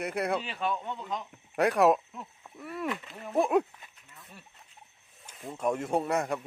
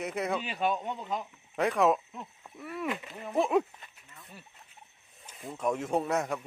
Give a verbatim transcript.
โอเคครับนี่เขาว่าพวกเขาเฮ้ยเขาอืมโอ้ยเขาอยู่ห้องหน้าครับ